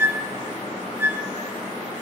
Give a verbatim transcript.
(no speech)